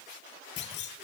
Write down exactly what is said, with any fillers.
(no speech)